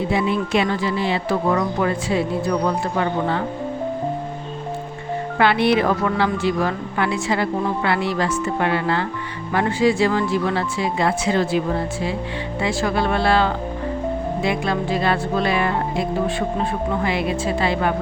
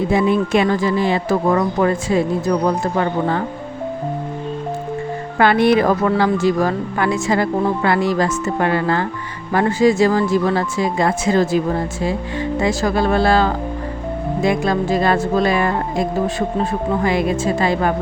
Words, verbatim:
ইদানিং কেন জানি এত গরম পড়েছে নিজেও বলতে পারবো না। প্রাণীর অপর নাম জীবন, পানি ছাড়া কোনো প্রাণী বাঁচতে পারে না। মানুষের যেমন জীবন আছে গাছেরও জীবন আছে। তাই সকালবেলা দেখলাম যে গাছগুলো একদম শুকনো শুকনো হয়ে গেছে, তাই ভাবলাম